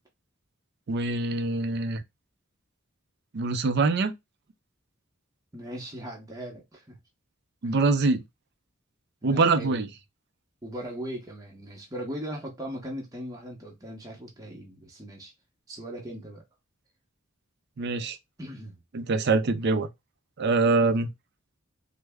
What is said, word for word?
و بروسوفانيا. ماشي هعديها لك. برازيل وباراجواي. وباراجواي كمان ماشي. باراجواي ده انا احطها مكان التاني واحده انت قلتها مش عارف قلتها ايه بس ماشي. سؤالك انت بقى. ماشي. انت سألت الدول. أم...